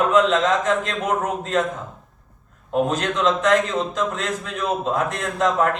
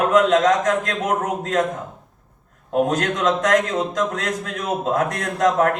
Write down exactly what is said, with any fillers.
लगा करके वोट रोक दिया था। और मुझे तो लगता है कि उत्तर प्रदेश में जो भारतीय जनता पार्टी